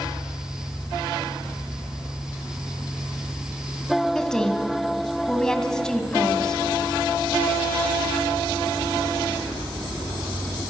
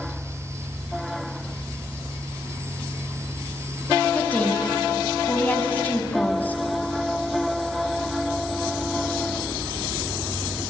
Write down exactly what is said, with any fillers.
fifteen. Oriental Student Pros.